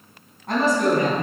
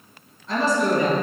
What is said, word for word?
I must go now.